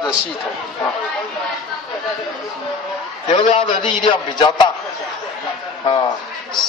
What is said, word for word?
的系统啊，油压的力量比较大啊。